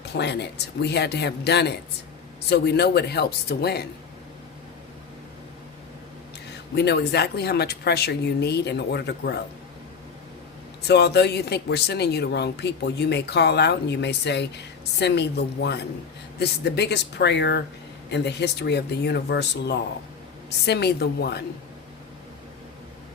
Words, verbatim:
planet. We had to have done it. So we know what helps to win. We know exactly how much pressure you need in order to grow. So although you think we're sending you the wrong people, you may call out and you may say, send me the one. This is the biggest prayer in the history of the universal law. Send me the one.